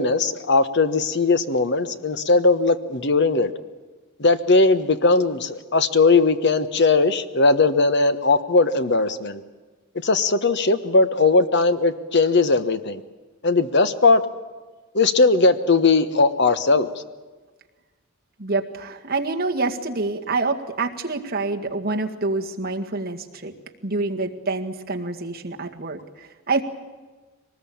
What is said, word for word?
after the serious moments instead of like during it. That way it becomes a story we can cherish rather than an awkward embarrassment. It's a subtle shift, but over time it changes everything. And the best part, we still get to be ourselves. Yep. And you know, yesterday I oct- actually tried one of those mindfulness trick during a tense conversation at work. I